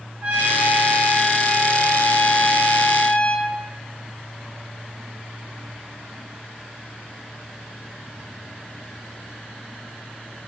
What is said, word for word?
(no speech)